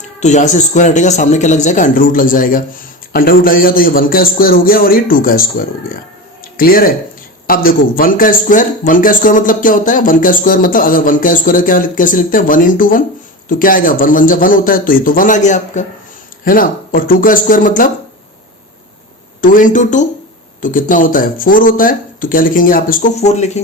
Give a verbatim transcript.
तो यहाँ से स्क्वायर हटेगा, सामने क्या लग जाएगा, अंडर रूट लग जाएगा। अंडर रूट लगेगा तो ये वन का स्क्वायर हो गया और ये टू का स्क्वायर हो गया। क्लियर है। अब देखो वन का स्क्वायर, वन का स्क्वायर मतलब क्या होता है, वन का स्क्वायर मतलब अगर वन का स्क्वायर क्या कैसे लिखते हैं, वन इंटू वन, तो क्या आएगा, वन वन जब वन होता है तो ये तो वन आ गया आपका, है ना। और टू का स्क्वायर मतलब टू इंटू टू, तो कितना होता है, फोर होता है, तो क्या लिखेंगे आप इसको, फोर लिखेंगे।